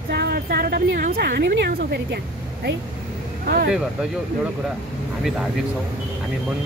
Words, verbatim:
चारवटा पनि आउँछ, हामी पनि आउँछौँ फेरि त्यहाँ है। त्यही भएर त यो एउटा कुरा हामी धार्मिक छौँ, हामी मन